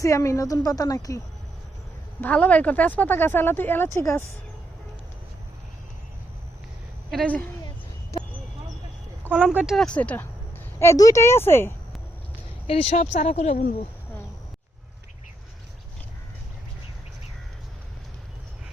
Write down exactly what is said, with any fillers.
আমি নতুন পাতা নাকি ভালো বাইর করতে তেজপাতা গাছ এলাচি এলাচি গাছ এটা যে কলম কেটে রাখছে এটা এই দুইটাই আছে এর সব চারা করে বুনবো